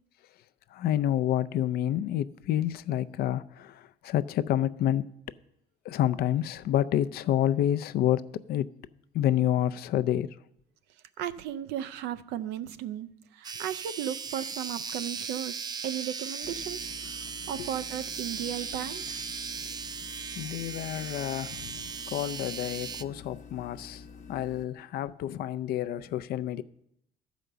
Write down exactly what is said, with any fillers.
I know what you mean. It feels like a, such a commitment sometimes, but it's always worth it when you are so there. I think you have convinced me. I should look for some upcoming shows. Any recommendations of what at India band? They were uh, called the Echoes of Mars. I'll have to find their uh, social media.